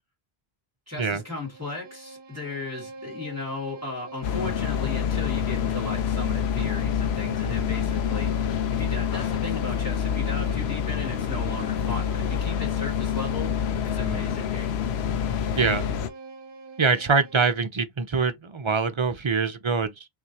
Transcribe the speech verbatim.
Just as Yeah. complex, there's, you know, uh, unfortunately, until you get into, like, some of the theories and things, and then basically, if you di that's the thing about chess, if you dive too deep in it, it's no longer fun, but if you keep it surface level, it's an amazing game. Yeah. Yeah, I tried diving deep into it a while ago, a few years ago, it's